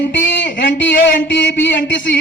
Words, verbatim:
n t NTA NTB NTC